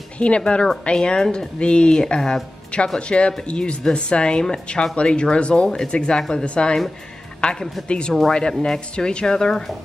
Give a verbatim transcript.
peanut butter and the uh, chocolate chip use the same chocolatey drizzle. It's exactly the same. I can put these right up next to each other.